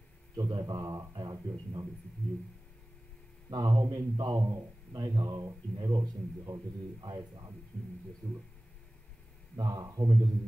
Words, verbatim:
就再把 I R Q 讯号给 C P U。那后面到那一条 enable 线之后，就是 I S R 的运行结束了。那后面就是